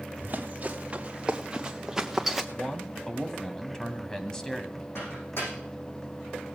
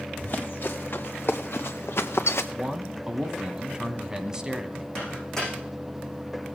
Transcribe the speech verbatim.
One, a wolf woman turned her head and stared at me.